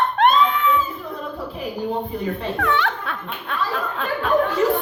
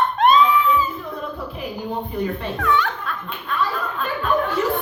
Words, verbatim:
But if you do a little cocaine, you won't feel your face.